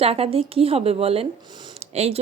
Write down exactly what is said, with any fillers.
টাকা দিয়ে কী হবে বলেন? এই